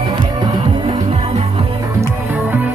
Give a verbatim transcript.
(no speech)